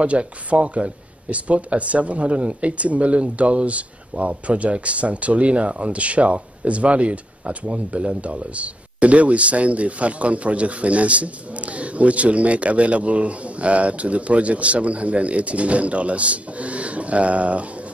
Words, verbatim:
Project Falcon is put at seven hundred eighty million dollars, while Project Santolina on the shell is valued at one billion dollars. Today we signed the Falcon project financing, which will make available uh, to the project seven hundred eighty million dollars. Uh,